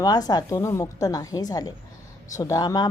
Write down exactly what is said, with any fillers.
वनवासातून मुक्त नाही झाले. सुदामा